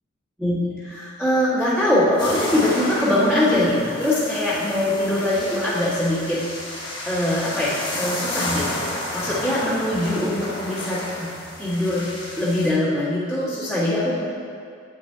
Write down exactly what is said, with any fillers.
Eee, nggak tahu, pokoknya tiba-tiba kebangun aja gitu, terus kayak mau tidur lagi tuh agak sedikit, eee, apa ya, eee, susah gitu. Maksudnya menuju untuk bisa tidur lebih dalam lagi tuh susah, jadi aku